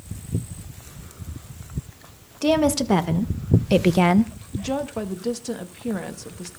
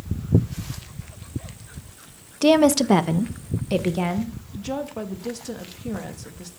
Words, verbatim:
Dear Mister Bevan, it began. Judged by the distant appearance of this